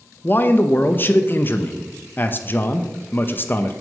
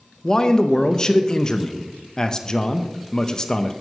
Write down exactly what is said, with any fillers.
"Why in the world should it injure me?" asked John, much astonished.